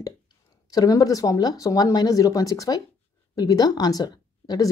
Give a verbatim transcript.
So remember this formula. So one minus zero point six five will be the answer. That is